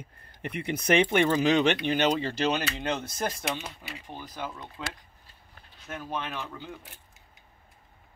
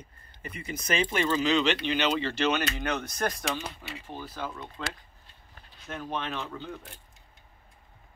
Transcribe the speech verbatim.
If you can safely remove it, and you know what you're doing, and you know the system, let me pull this out real quick, then why not remove it?